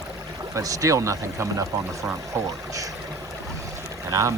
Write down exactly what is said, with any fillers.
but still nothing coming up on the front porch. And I'm